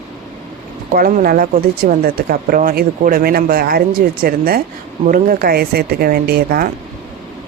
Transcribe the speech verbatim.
குழம்பு நல்லா கொதித்து வந்ததுக்கப்புறம் இது கூடவே நம்ம அரிஞ்சு வச்சுருந்த முருங்கைக்காயை சேர்த்துக்க வேண்டியதான்.